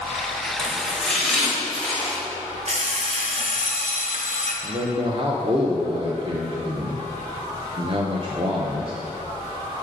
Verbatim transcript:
You don't know how old all that came from and how much wine.